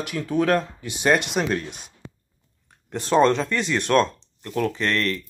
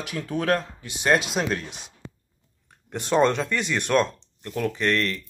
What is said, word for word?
tintura de sete sangrias. Pessoal, eu já fiz isso, ó. Eu coloquei